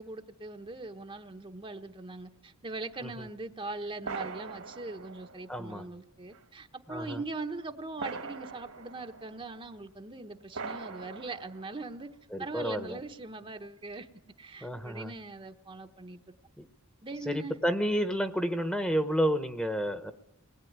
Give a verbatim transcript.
குடுத்துட்டு வந்து ஒரு நாள் வந்து ரொம்ப அழுதுட்டு இருந்தாங்க. இந்த விளக்கெண்ணெ ம்ஹ்ம். வந்து கால்ல இந்த மாரிலாம் வச்சு கொஞ்சம் சரி பண்ணோம் ஆமா. அவங்களுக்கு. அப்புறம் ஆஹ. இங்க வந்ததுக்கப்புறம் அடிக்கடி இங்க சாப்பிட்டுட்டு தான் இருக்காங்க. ஆனா, அவங்களுக்கு வந்து எந்த பிரச்சனையும் அது வரல. அதனால வந்து சரி பரவால்ல நல்ல பரவால்ல. விஷயமா தான் இருக்கு. ஆஹஹ. அப்படின்னு அத ஃபாலோ பண்ணிட்டுருக்கோம். தென் சரி இப்ப தண்ணீர்லாம் குடிக்கணும்னா எவ்வளவு நீங்க